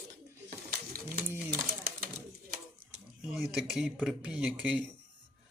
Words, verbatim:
І, і такий припій, який